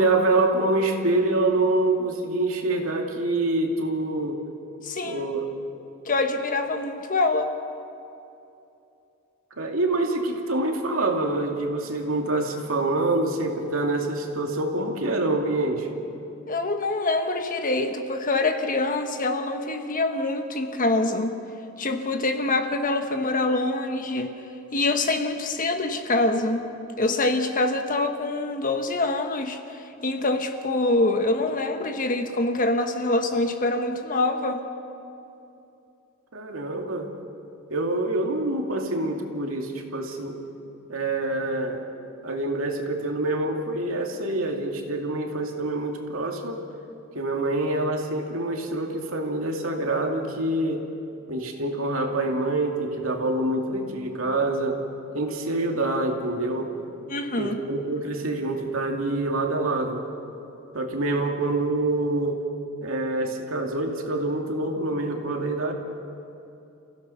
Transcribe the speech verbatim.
olhava ela como um espelho e eu não conseguia enxergar que tu... Sim, tu... que eu admirava muito ela. E mas o que que tua mãe falava de você não estar se falando, sempre estar nessa situação? Como que era o ambiente? Eu não lembro direito, porque eu era criança e ela não vivia muito em casa. Tipo, teve uma época que ela foi morar longe e eu saí muito cedo de casa. Eu saí de casa e tava com doze anos. Então, tipo, eu não lembro direito como que era a nossa relação, e, tipo, eu era muito nova. Caramba, eu, eu não não passei muito por isso, tipo assim, é, a lembrança que eu tenho do meu irmão foi essa aí, a gente teve uma infância também muito próxima, porque minha mãe, ela sempre mostrou que família é sagrado, que a gente tem que honrar pai e mãe, tem que dar valor muito dentro de casa, tem que se ajudar, entendeu? Tem que todo Uhum. mundo crescer junto e estar ali lado a lado. Só que meu irmão, quando é, se casou, ele se casou muito novo, não me recordo a idade.